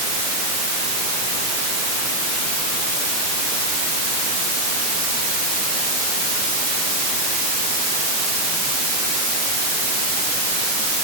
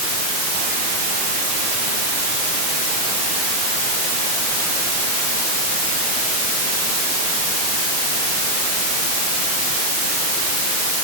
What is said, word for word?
(no speech)